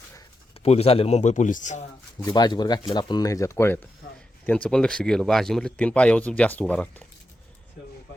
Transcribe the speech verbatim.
Police आलेले, Mumbai police जे बाजीवर घातलेलं आपण ह्याच्यात कोळ्यात, त्यांचं पण लक्ष गेलं. बाजी म्हटलं तीन पायावर जास्त उभा राहतो.